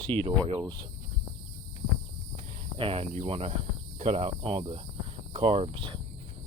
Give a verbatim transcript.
seed oils, and you want to cut out all the carbs